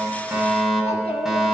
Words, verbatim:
(no speech)